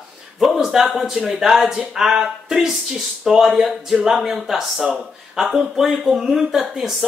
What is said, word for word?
Vamos dar continuidade à triste história de lamentação. Acompanhe com muita atenção